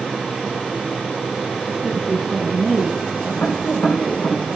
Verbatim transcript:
fifty-four million.